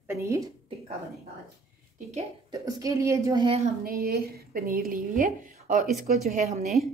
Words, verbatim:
पनीर टिक्का बनेगा आज, ठीक है। तो उसके लिए जो है हमने ये पनीर ली हुई है और इसको जो है हमने